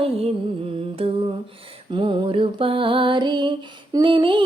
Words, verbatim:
ಎಂದು ಮೂರು ಬಾರಿ ನೆನೆ